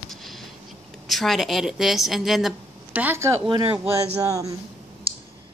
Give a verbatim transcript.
try to edit this. And then the backup winner was um